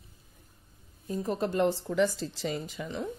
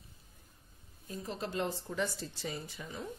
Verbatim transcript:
ఇంకొక బ్లౌజ్ కూడా స్టిచ్ చేయించాను.